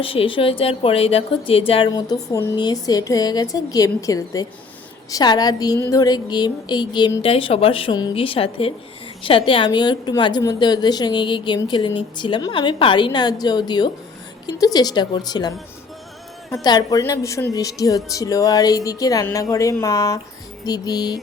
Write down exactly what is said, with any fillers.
শেষ হয়ে যাওয়ার পরেই দেখো যে যার মতো ফোন নিয়ে সেট হয়ে গেছে গেম খেলতে। সারা দিন ধরে গেম, এই গেমটাই সবার সঙ্গী সাথে সাথে আমিও একটু মাঝে মধ্যে ওদের সঙ্গে গিয়ে গেম খেলে নিচ্ছিলাম। আমি পারি না যদিও, কিন্তু চেষ্টা করছিলাম। তারপরে না ভীষণ বৃষ্টি হচ্ছিল, আর এইদিকে রান্নাঘরে মা, দিদি